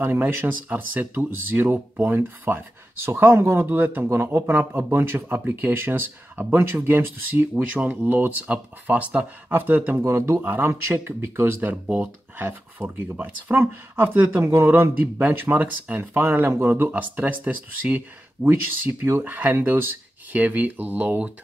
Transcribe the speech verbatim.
animations are set to zero point five. So how I'm going to do that, I'm going to open up a bunch of applications, a bunch of games to see which one loads up faster. After that, I'm going to do a RAM check because they're both have four gigabytes of RAM. After that, I'm going to run the benchmarks, and finally I'm going to do a stress test to see which C P U handles heavy load